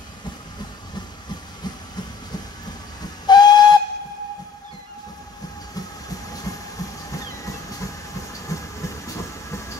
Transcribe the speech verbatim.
(no speech)